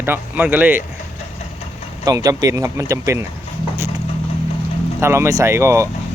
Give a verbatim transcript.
เนาะมันก็เลยต้องจำเป็นครับมันจำเป็นถ้าเราไม่ใส่ก็